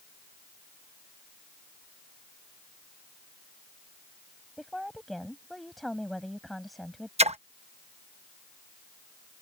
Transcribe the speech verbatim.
Before I begin, will you tell me whether you condescend to it?